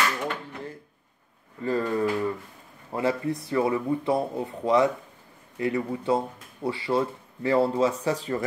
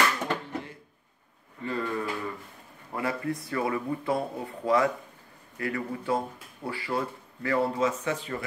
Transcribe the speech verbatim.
et rondiner. Le, on appuie sur le bouton eau froide et le bouton eau chaude, mais on doit s'assurer